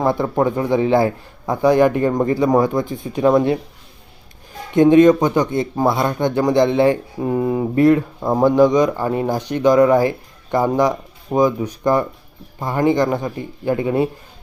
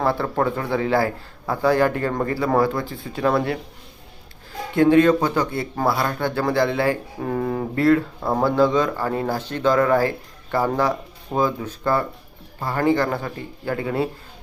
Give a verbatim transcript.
मात्र पडझड झालेली आहे। आता या ठिकाणी बघितलं महत्त्वाची सूचना म्हणजे केंद्रीय पथक एक महाराष्ट्र राज्यामध्ये आलेलं आहे। बीड, अहमदनगर आणि नाशिक दौऱ्यावर आहे। कांदा व दुष्काळ पाहणी करण्यासाठी या ठिकाणी